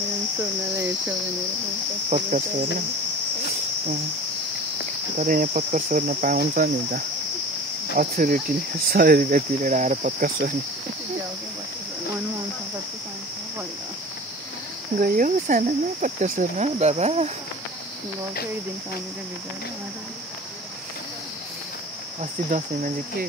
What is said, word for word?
पत्कर sworn तर यहाँ पत्कर sworn पाउँछ नि त अथोरिटी सय रुपियाँ तिरेर आएर पत्कर सोर्ने गयो सानोमा पत्कर सोर्न बाबा अस्ति दसैँमा चाहिँ के